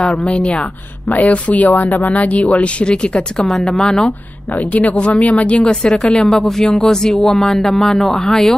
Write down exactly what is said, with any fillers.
Armenia. Maelfu ya waandamanaji walishiriki katika maandamano na wengine kuvamia majengo ya serikali ambapo viongozi wa maandamano hayo